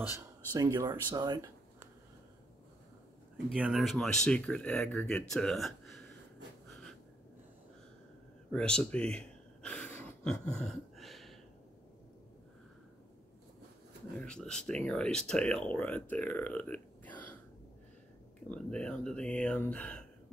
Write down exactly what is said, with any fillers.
singular side. Again, there's my secret aggregate uh, recipe. There's the stingray's tail right there, coming down to the end.